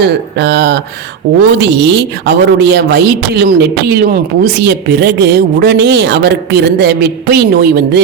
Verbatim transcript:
ஓதி அவருடைய வயிற்றிலும் நெற்றியிலும் பூசிய பிறகு உடனே அவருக்கு இருந்த வெட்பை நோய் வந்து